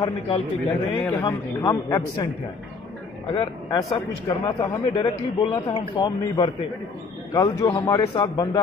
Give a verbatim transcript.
बाहर निकाल के कह रहे हैं कि हम हम एब्सेंट हैं। अगर ऐसा कुछ करना था हमें डायरेक्टली बोलना था, हम फॉर्म नहीं भरते। कल जो हमारे साथ बंदा